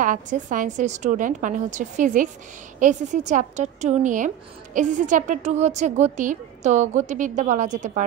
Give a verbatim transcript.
আছে সায়েন্সের স্টুডেন্ট মানে হচ্ছে ফিজিক্স এসএসসি চ্যাপ্টার টু নিয়ে। এসএসসি চ্যাপ্টার টু হচ্ছে গতি, তো গতিবিদ্যা বলা যেতে পারে।